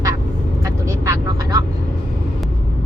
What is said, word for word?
ปากกันตัวเล็กปากเนาะค่ะเนาะ